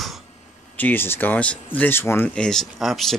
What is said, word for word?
Jesus, guys, this one is absolutely